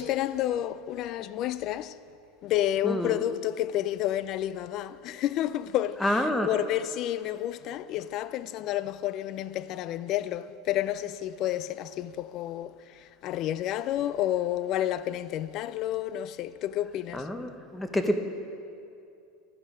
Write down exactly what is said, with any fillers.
Esperando unas muestras de un mm. producto que he pedido en Alibaba por, ah. por ver si me gusta, y estaba pensando a lo mejor en empezar a venderlo, pero no sé si puede ser así un poco arriesgado o vale la pena intentarlo, no sé. ¿Tú qué opinas? Ah, ¿qué tipo?